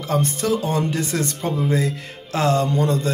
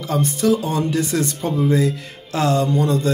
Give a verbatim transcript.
I'm still on. This is probably um, one of the